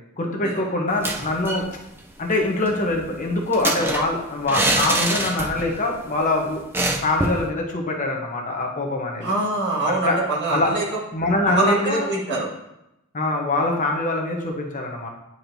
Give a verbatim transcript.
గుర్తుపెట్టుకోకుండా నన్ను అంటే ఇంట్లోంచి వెళ్ళిపో ఎందుకో అంటే వాళ్ళ నా మీద నన్ను అనలేక వాళ్ళ ఫ్యామిలీ వాళ్ళ మీద చూపెట్టాడు అన్నమాట ఆ కోపం అనేది. మనల్ని అనలేక వాళ్ళ ఫ్యామిలీ వాళ్ళ మీద చూపించారన్నమాట.